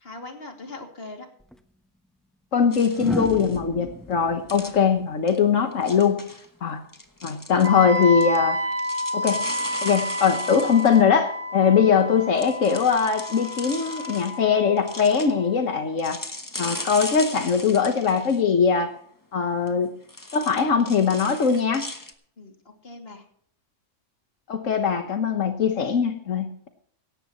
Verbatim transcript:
Hai quán đó tôi thấy ok đó. Country Chingu và màu dịch rồi, ok rồi, để tôi note lại luôn. Rồi, rồi tạm thời thì uh, ok ok rồi, đủ thông tin rồi đó. À, bây giờ tôi sẽ kiểu uh, đi kiếm nhà xe để đặt vé nè, với lại uh, coi cái khách sạn rồi tôi gửi cho bà, có gì uh, uh, có phải không thì bà nói tôi nha. Ừ, ok bà. Ok bà, cảm ơn bà chia sẻ nha. Rồi